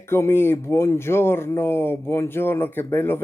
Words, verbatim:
Eccomi, buongiorno, buongiorno, che bello